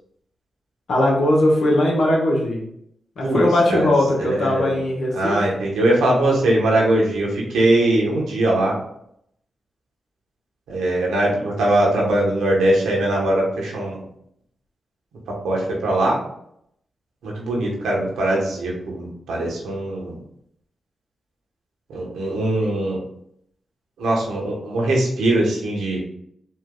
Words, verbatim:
Alagoas eu fui lá em Maragogi. Mas foi um Putz, cara, bate-volta que eu tava sério. em Ah, Recife. entendi. Eu ia falar pra você, em Maragogi. Eu fiquei um dia lá. É, na época que eu tava trabalhando no Nordeste, aí minha namorada fechou um, um pacote, foi pra lá. Muito bonito, cara, muito paradisíaco. Parece um, um, um- um- nossa, um, um respiro, assim, de,